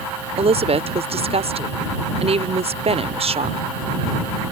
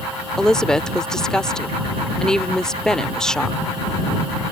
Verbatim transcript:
Elizabeth was disgusted, and even Miss Bennet was shocked.